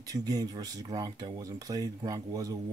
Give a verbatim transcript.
two games versus Gronk that wasn't played. Gronk was a